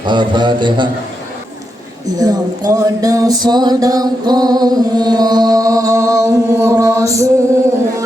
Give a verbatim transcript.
Al-Fatihah. Laqad sadaqallahu rasul